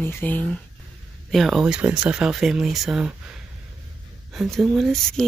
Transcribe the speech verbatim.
anything. They are always putting stuff out, family, so I do want to ski.